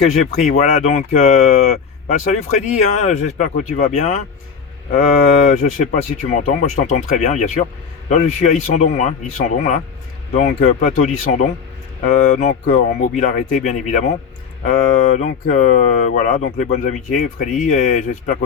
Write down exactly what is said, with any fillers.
que j'ai pris. Voilà, donc euh, bah, salut Freddy, hein, j'espère que tu vas bien. Euh, je sais pas si tu m'entends, moi je t'entends très bien, bien sûr. Là je suis à Issandon, hein, Issandon là, donc euh, plateau d'Issandon, euh, donc euh, en mobile arrêté bien évidemment. Euh, donc euh, voilà, donc les bonnes amitiés Freddy, et j'espère que